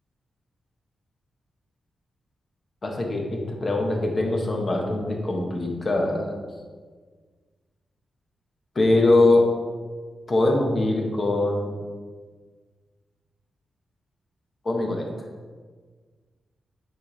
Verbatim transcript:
Pasa que estas preguntas que tengo son bastante complicadas, pero podemos ir con, ponme con esta.